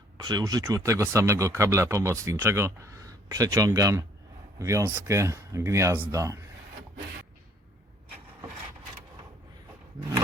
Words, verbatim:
Przy użyciu tego samego kabla pomocniczego przeciągam wiązkę gniazda.